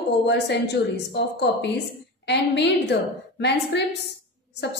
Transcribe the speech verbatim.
over centuries of copies and made the manuscripts